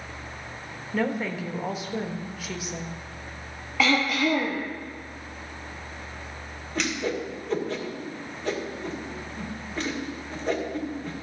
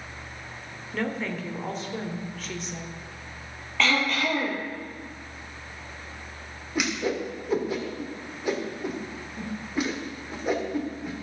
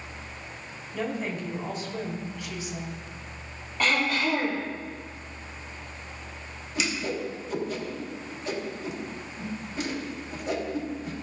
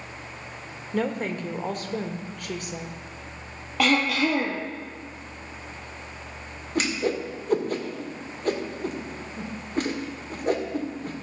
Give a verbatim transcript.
"No, thank you, I'll swim," she said.